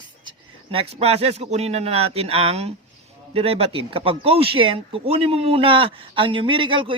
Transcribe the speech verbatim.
next, next process, kukunin na natin ang derivative. Kapag quotient, kukunin mo muna ang numerical coefficient